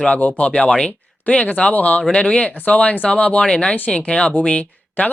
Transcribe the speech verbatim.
ဆိုတာကိုဖော်ပြပါတယ်။သူရဲ့ကစားပုံဟာရိုနယ်ဒိုရဲ့အစောပိုင်းကစားမပွားနဲ့နိုင်ရှင်ခံရပူပြီး